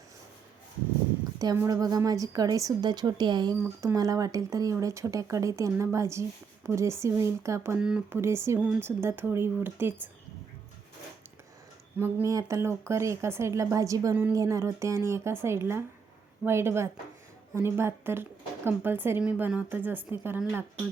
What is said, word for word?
त्यामुळे बघा माझी कढईसुद्धा छोटी आहे. मग तुम्हाला वाटेल तर एवढ्या छोट्या कढईत यांना भाजी पुरेशी होईल का, पण पुरेशी होऊनसुद्धा थोडी उरतेच. मग मी आता लवकर एका साईडला भाजी बनवून घेणार होते आणि एका साईडला वाईट भात. आणि भात तर कंपल्सरी मी बनवतच असते कारण लागतो.